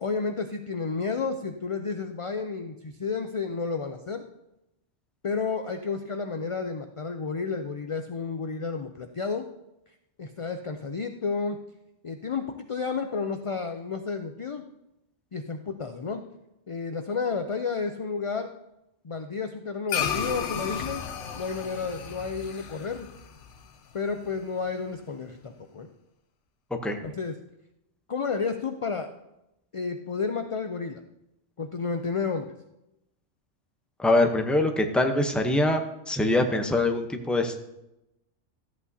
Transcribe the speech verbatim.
Obviamente sí tienen miedo, si tú les dices vayan y suicídense, no lo van a hacer, pero hay que buscar la manera de matar al gorila. El gorila es un gorila lomo plateado, está descansadito, eh, tiene un poquito de hambre, pero no está, no está desnutrido y está emputado, ¿no? Eh, la zona de batalla es un lugar baldío, es un terreno baldío, no hay manera, no hay donde correr, pero pues no hay donde esconderse tampoco, ¿eh? Ok. Entonces, ¿cómo le harías tú para eh, poder matar al gorila con tus noventa y nueve hombres? A ver, primero lo que tal vez haría sería pensar algún tipo de